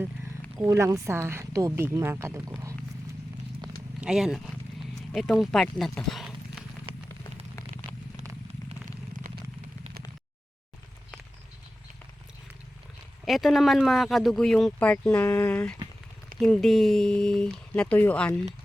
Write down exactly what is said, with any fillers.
kulang sa tubig mga kadugo. Ayan o, itong part na to. Ito naman mga kadugo yung part na hindi natuyuan.